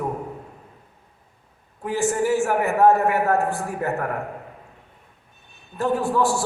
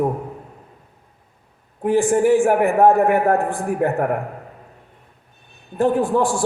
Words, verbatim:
Conhecereis a verdade, a verdade vos libertará. Então que os nossos